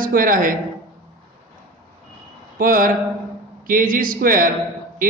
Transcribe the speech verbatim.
square आहे, पर के जी square